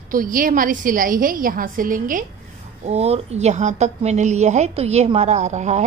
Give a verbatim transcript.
तो ये हमारी सिलाई है, यहाँ से लेंगे और यहाँ तक मैंने लिया है, तो ये हमारा आ रहा है